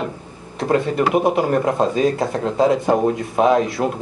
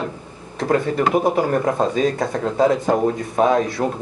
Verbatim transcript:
que o prefeito deu toda a autonomia para fazer, que a secretária de saúde faz junto